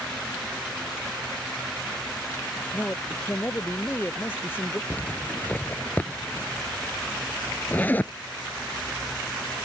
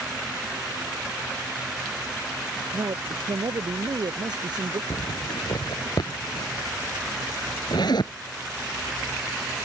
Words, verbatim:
No, from everything new, it must be some good.